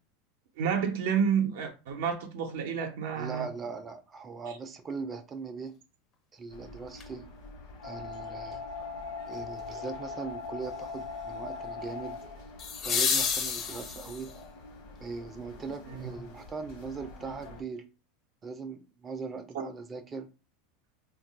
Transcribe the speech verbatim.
ما بتلم، ما بتطبخ لإلك، لا ما لا لا، هو بس كل اللي بيهتم بيه ال- دراستي، ال- ال- بالذات مثلا الكلية بتاخد من وقتنا جامد، فلازم أهتم بالدراسة قوي. إيه، زي ما قلت لك المحتوى النظري بتاعها كبير، لازم معظم الوقت بقعد أذاكر